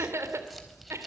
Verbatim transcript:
(no speech)